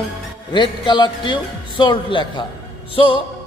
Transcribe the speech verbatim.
Red কালারটিও sold লেখা। So